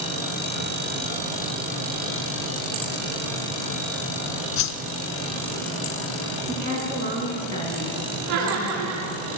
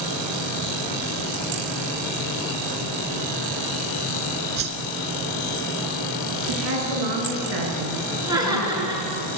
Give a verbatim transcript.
He has the longest belly.